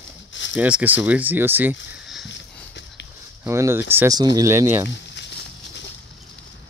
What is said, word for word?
Tienes que subir sí o sí. A menos de que seas un millennial.